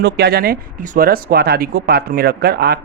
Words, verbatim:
लोग क्या जाने कि स्वरस क्वाथ आदि को पात्र में रखकर आग